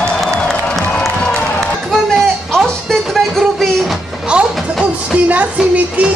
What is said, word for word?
押してつめグルービー、od ucztina simiki.